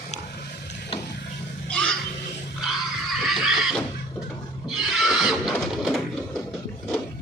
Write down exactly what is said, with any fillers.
(no speech)